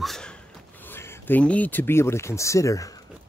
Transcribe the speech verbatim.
They need to be able to consider